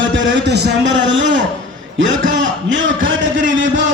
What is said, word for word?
రైతు సంబరాలలో ఈ యొక్క న్యూ కేటగిరీ విభాగం